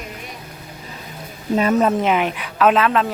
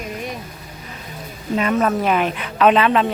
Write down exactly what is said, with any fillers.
น้ำลำไยเอาน้ำลำ